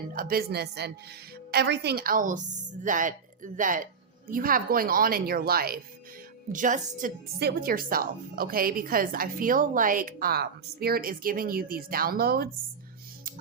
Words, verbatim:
a business and everything else that that you have going on in your life, just to sit with yourself, okay? Because I feel like um, Spirit is giving you these downloads